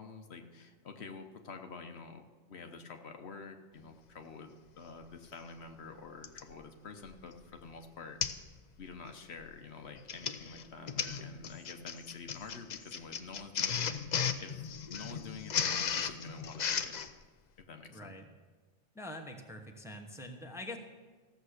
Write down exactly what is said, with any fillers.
problems. Like, okay, we'll, we'll talk about, you know, we have this trouble at work, you know, trouble with uh, this family member or trouble with this person, but for the most part, we do not share, you know, like anything like that. Like, and I guess that makes it even harder because when no one's doing it, if no one's doing it, then no one's gonna want to do it. If that makes sense. Right. No, that makes perfect sense. And I guess